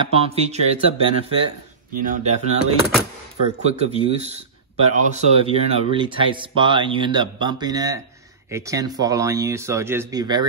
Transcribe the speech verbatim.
Snap-on feature, it's a benefit, you know, definitely for quick of use. But also if you're in a really tight spot and you end up bumping it, it can fall on you. So just be very